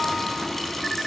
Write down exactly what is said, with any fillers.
(no speech)